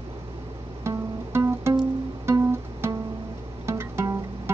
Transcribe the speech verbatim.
(no speech)